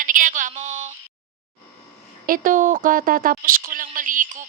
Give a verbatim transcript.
Ano ginagawa mo? Ito, katatapos ko lang maligo.